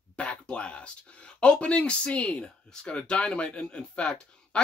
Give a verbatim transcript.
Backblast. Opening scene. It's got a dynamite. In, in fact,